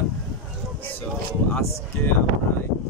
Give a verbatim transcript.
so আজকে আমরা একটু